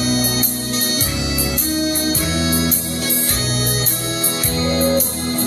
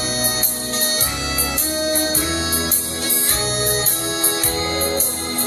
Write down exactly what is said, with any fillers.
(no speech)